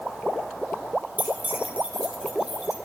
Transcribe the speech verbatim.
(no speech)